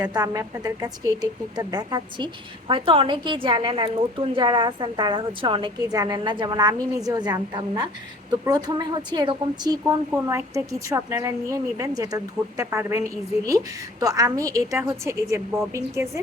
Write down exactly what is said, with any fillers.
তো আমি আপনাদের কাছে এই টেকনিকটা দেখাচ্ছি, হয়তো অনেকেই জানেন, আর নতুন যারা আছেন তারা হচ্ছে অনেকেই জানেন না, যেমন আমি নিজেও জানতাম না। তো প্রথমে হচ্ছে এরকম চিকন কোনো একটা কিছু আপনারা নিয়ে নেবেন যেটা ধরতে পারবেন ইজিলি। তো আমি এটা হচ্ছে এই যে ববিন কেজে